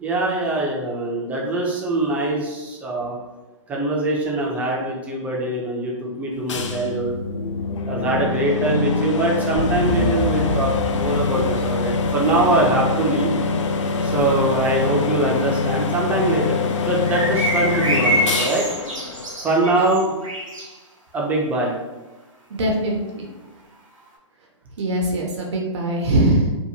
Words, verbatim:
Yeah, yeah, yeah, man. That was some nice uh, conversation I've had with you, buddy. You know, you took me to my childhood. I've had a great time with you, but sometime later we'll talk more about this. Alright. For now, I have to leave, so I hope you understand. Sometime later, but that was fun to be honest. Alright. For now, a big bye. Definitely. Yes, yes, a big bye.